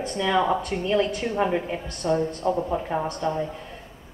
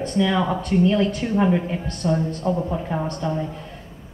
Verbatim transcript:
It's now up to nearly two hundred episodes of a podcast. I